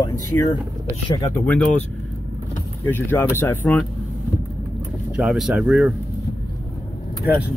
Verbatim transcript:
buttons here. Let's check out the windows. Here's your driver's side front, driver's side rear, passenger